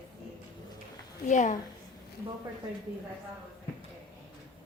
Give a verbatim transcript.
Yeah. Go for third day.